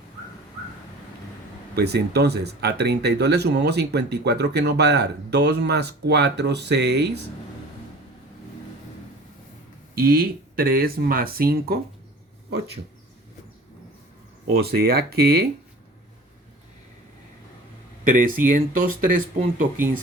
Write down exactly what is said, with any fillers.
Pues entonces a treinta y dos le sumamos cincuenta y cuatro, que nos va a dar dos más cuatro, seis. Y tres más cinco, ocho. O sea que trescientos tres punto quince